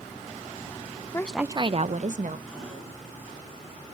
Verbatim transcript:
First I find out what is known.